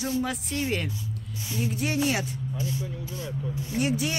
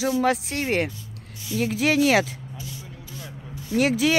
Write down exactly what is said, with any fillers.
В массиве нигде нет. А никто не убирает. Нигде.